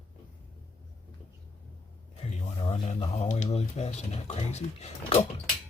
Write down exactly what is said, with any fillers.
Here, you want to run down the hallway really fast and act crazy? Go!